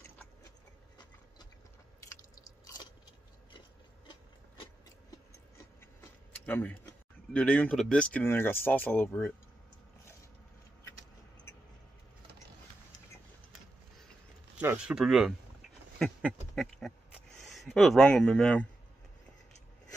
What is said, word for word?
Yummy. Dude, they even put a biscuit in there, got sauce all over it. That's super good. What is wrong with me, man?